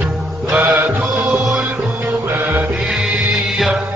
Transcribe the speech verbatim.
غدو الأممية